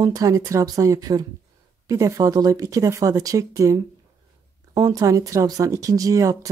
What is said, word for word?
on tane trabzan yapıyorum. Bir defa dolayıp iki defa da çektim. on tane trabzan, ikinciyi yaptım.